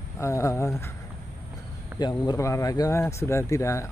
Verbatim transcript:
uh, yang berolahraga sudah tidak